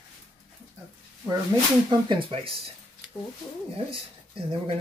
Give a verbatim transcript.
we're making pumpkin spice. Ooh. Yes, and then we're going to